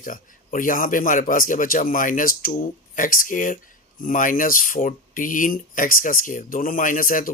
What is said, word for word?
था। और यहाँ पे हमारे पास क्या बचा, minus two x square minus fourteen x का स्केयर, दोनों माइनस है तो